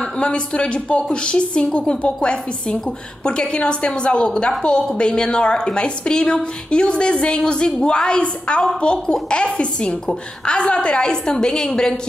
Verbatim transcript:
uma mistura de Poco X cinco com Poco F cinco, porque aqui nós temos a logo da Poco, bem menor e mais premium, e os desenhos iguais ao Poco F cinco. As laterais também é em branquinho,